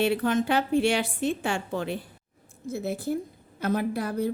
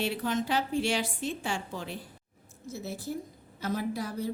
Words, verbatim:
দেড় ঘন্টা ফিরে আসছি তারপরে যে দেখেন আমার ডাবের